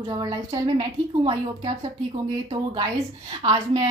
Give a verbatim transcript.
पूजा world lifestyle में। मैं ठीक हूँ, आई होप कि आप सब ठीक होंगे। तो गाइज आज मैं